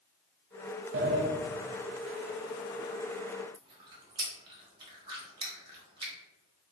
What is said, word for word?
(no speech)